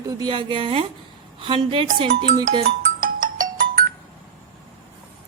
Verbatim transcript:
To दिया गया है हंड्रेड सेंटीमीटर।